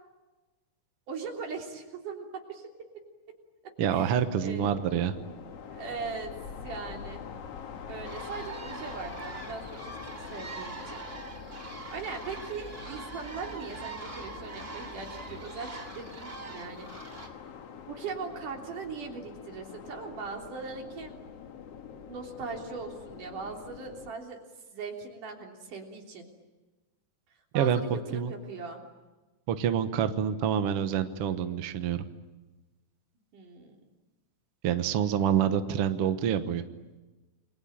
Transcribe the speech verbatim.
Oje koleksiyonum var. Ya o her kızın Ee, vardır ya. evet yani öyle sadece oje var. Ben ojesi çok sevdiğim için. Öyle peki insanlar niye sence koleksiyon yapmaya ihtiyaç duyuyor? Özellikle değil yani. Pokemon kartını niye biriktirirsin? Tamam bazılarınınki nostalji olsun diye. Bazıları sadece zevkinden hani sevdiği için. Ya ben Bazıları yatırım Pokemon yapıyor. Pokemon kartının tamamen özenti olduğunu düşünüyorum. Hmm. Yani son zamanlarda trend oldu ya bu.